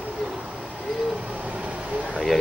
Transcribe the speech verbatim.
Ahí, ahí.